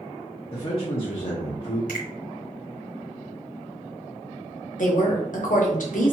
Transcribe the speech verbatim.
The Frenchman's resentment proved. They were, according to these